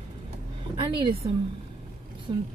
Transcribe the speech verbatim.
I needed some some